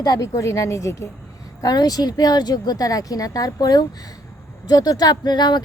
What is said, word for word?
দাবি করি না নিজেকে, কারণ আমি শিল্পী হওয়ার যোগ্যতা রাখি না। তারপরেও যতটা আপনারা আমাকে